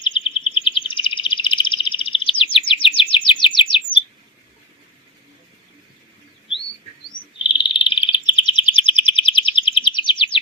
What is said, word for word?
(no speech)